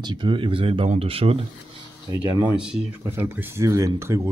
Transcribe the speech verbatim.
petit peu et vous avez le ballon d'eau chaude. Et également ici, je préfère le préciser, vous avez une très grosse